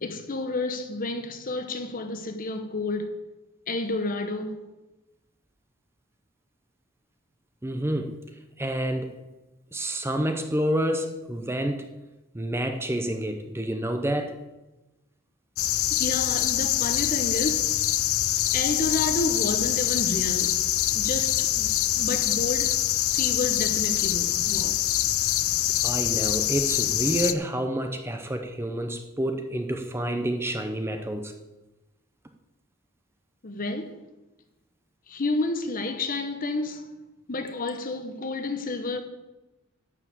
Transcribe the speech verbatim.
Explorers went searching for the city of gold, El Dorado. Mm-hmm. And some explorers went mad chasing it. Do you know that? Yeah, the funny thing is, El Dorado wasn't even real. Just, but gold fever definitely was. I know. It's weird how much effort humans put into finding shiny metals. Well, humans like shiny things, but also gold and silver